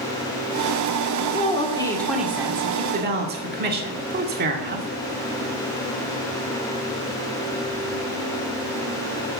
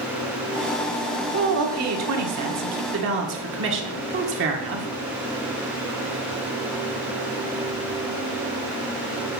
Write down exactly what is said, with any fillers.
Well, we'll pay you twenty cents and keep the balance for commission. That's fair enough.